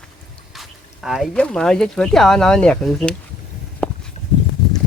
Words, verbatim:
આવી ગયા મારે જે છોટી આવા નાવા નીકળ્યું છે.